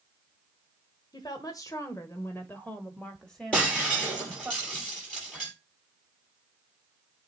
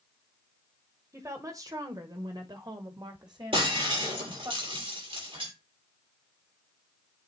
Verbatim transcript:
He felt much stronger than when at the home of Martha Sanders. But